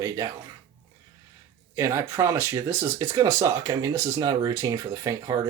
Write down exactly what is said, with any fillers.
way down. And I promise you, this is, it's going to suck. I mean, this is not a routine for the faint-hearted.